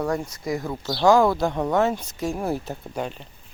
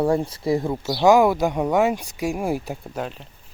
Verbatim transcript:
Голландської групи Гауда, голландський, ну і так далі.